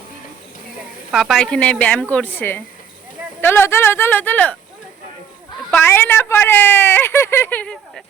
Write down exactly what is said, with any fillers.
পাপা এখানে ব্যায়াম করছে। তোলো তোলো তোলো তোলো, পায়ে না পড়ে।